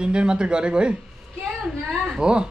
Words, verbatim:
Indian मात्र गरेको है के हुन्न हो